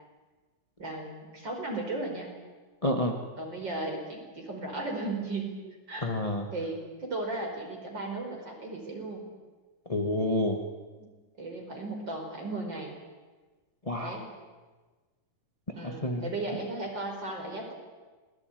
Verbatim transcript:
là sáu năm về trước rồi nha. Ờ, ờ, Còn bây giờ thì chị chị không rõ là bao nhiêu. ờ, Thì cái tour đó là chị đi cả ba nước là Pháp, Ý, Thụy Sĩ luôn. ồ, Thì đi khoảng một tuần, khoảng mười ngày. wow, Đấy. để Ừ. xem. Thì bây giờ em có thể coi so lại giá